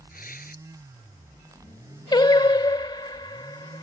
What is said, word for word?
(no speech)